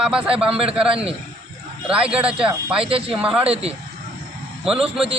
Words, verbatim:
बाबासाहेब आंबेडकरांनी रायगडाच्या पायथ्याशी महाड येथे मनुस्मृती